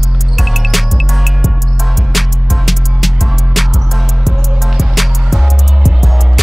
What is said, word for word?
(no speech)